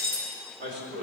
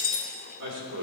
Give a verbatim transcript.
I suppose.